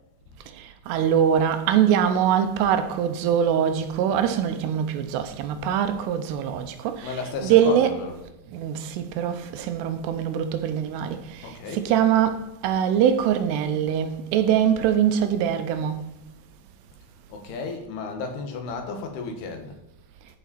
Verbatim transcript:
Allora, andiamo al parco zoologico, adesso non li chiamano più zoo, si chiama parco zoologico, Ma è la stessa cosa? delle... mm, Sì, però f- sembra un po' meno brutto per gli animali. Si Ok. chiama eh, Le Cornelle ed è in provincia di Bergamo. Ok, ma andate in giornata o fate weekend?